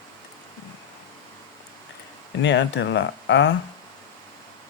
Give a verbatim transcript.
Ini adalah A